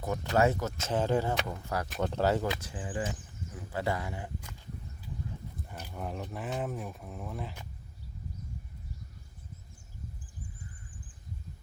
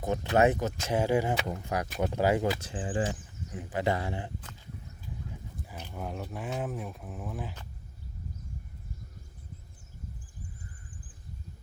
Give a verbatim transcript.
กดไลค์กดแชร์ด้วยนะครับผมฝากกดไลค์กดแชร์ด้วยป้าดานะทางว่ารถน้ำอยู่ฝั่งโน้นนะ